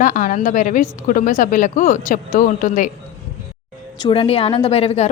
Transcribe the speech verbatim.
ఆనందభైరవి కుటుంబ సభ్యులకు చెప్తూ ఉంటుంది. చూడండి, ఆనందభైరవి గారు